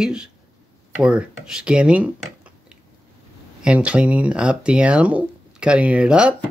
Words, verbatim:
for skinning and cleaning up the animal, cutting it up.